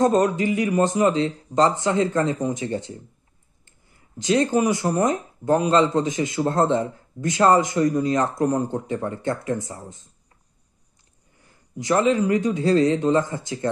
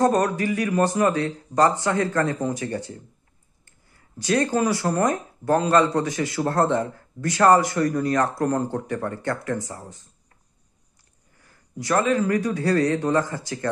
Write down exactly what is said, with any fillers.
খবর দিল্লির মসনদে বাদশাহের কানে পৌঁছে গেছে। যে কোনো সময় বঙ্গাল প্রদেশের সুবাহদার বিশাল সৈন্য নিয়ে আক্রমণ করতে পারে ক্যাপ্টেন সাহস। জলের মৃদু ঢেউয়ে দোলা খাচ্ছে